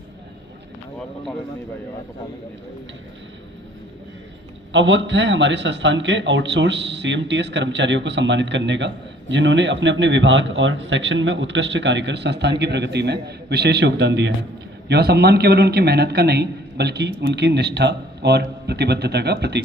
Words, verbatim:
अब वक्त है हमारे संस्थान के आउटसोर्स सीएमटीएस कर्मचारियों को सम्मानित करने का, जिन्होंने अपने अपने विभाग और सेक्शन में उत्कृष्ट कार्य कर संस्थान की प्रगति में विशेष योगदान दिया है। यह सम्मान केवल उनकी मेहनत का नहीं बल्कि उनकी निष्ठा और प्रतिबद्धता का प्रतीक